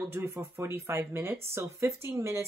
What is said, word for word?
We'll do it for forty-five minutes. So fifteen minutes